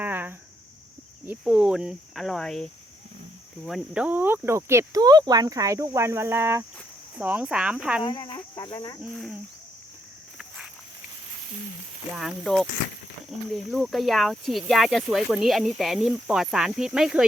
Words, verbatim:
ญี่ปุ่นอร่อยวันดอกดอกเก็บทุกวันขายทุกวันวันละสองสามพันตัดแล้วนะอย่างดกดิลูกก็ยาวฉีดยาจะสวยกว่านี้อันนี้แต่อันนี้ปลอดสารพิษไม่เคย